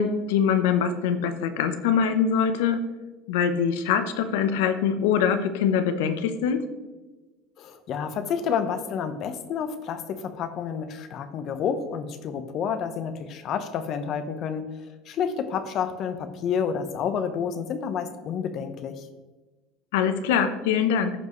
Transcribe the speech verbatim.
die man beim Basteln besser ganz vermeiden sollte, weil sie Schadstoffe enthalten oder für Kinder bedenklich sind? Ja, verzichte beim Basteln am besten auf Plastikverpackungen mit starkem Geruch und Styropor, da sie natürlich Schadstoffe enthalten können. Schlichte Pappschachteln, Papier oder saubere Dosen sind da meist unbedenklich. Alles klar, vielen Dank.